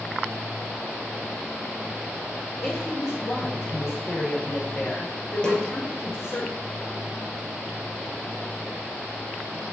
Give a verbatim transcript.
If he was right in his theory of the affair, there would have to be certain